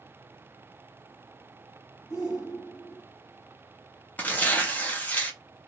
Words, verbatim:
(no speech)